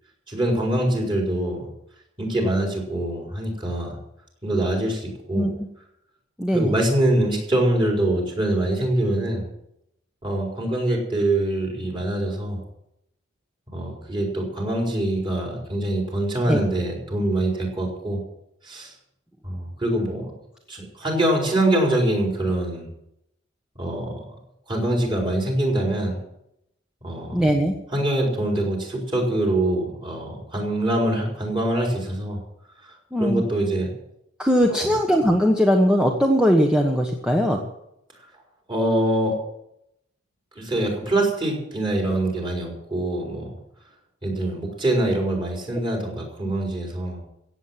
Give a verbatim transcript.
주변 관광지들도 인기가 많아지고 하니까 좀 더 나아질 수 있고 음. 그리고 네네. 맛있는 음식점들도 주변에 많이 생기면은 어 관광객들이 많아져서 어 그게 또 관광지가 굉장히 번창하는 네. 데 도움이 많이 될 것 같고 어 그리고 뭐 저 환경 친환경적인 그런 어 관광지가 많이 생긴다면 어 네네. 환경에도 도움되고 지속적으로 어 관람을 할 관광을 할 수 있어서 그런 음. 것도 이제 그 어 친환경 관광지라는 건 어떤 걸 얘기하는 것일까요? 어 글쎄요. 약간 플라스틱이나 이런 게 많이 없고 뭐 예를 들면 목재나 이런 걸 많이 네. 쓴다든가 관광지에서